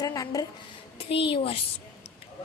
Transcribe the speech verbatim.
under three hours.